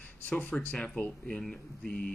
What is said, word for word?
So, for example, in the